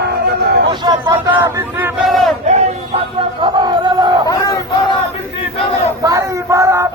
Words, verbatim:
ওসব কথা বৃদ্ধি পেল, এই মাত্র খবর এলো বাড়ি ভাড়া বৃদ্ধি পেল, বাড়ি ভাড়া